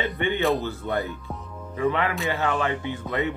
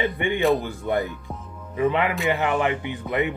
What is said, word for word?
That video was like, it reminded me of how like these labels